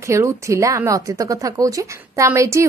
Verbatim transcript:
खेलुथिला आमे अतीत कथा कहूचे त आमे एठी